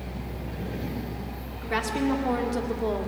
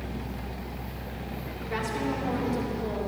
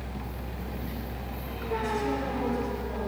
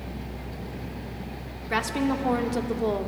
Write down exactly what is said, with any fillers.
Grasping the horns of the bull,